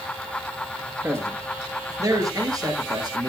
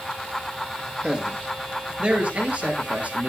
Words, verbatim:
President. If there is any sacrifice to